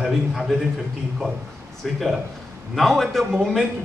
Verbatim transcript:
having one hundred fifty speakers. Now at the moment